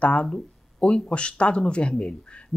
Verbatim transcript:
apertado ou encostado no vermelho.